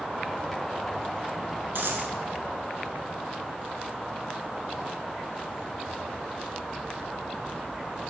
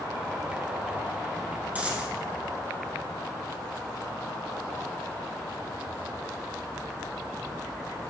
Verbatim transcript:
(no speech)